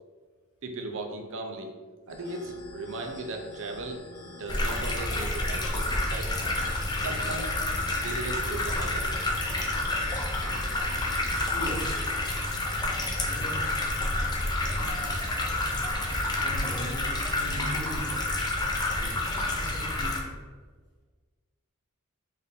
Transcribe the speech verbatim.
People walking calmly. I think it's remind me that travel does not always need action and silence. Sometimes experience is enough.